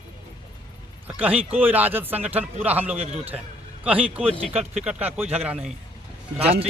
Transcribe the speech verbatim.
कहीं कोई राजद संगठन पूरा हम लोग एकजुट हैं, कहीं कोई टिकट फिकट का कोई झगड़ा नहीं है।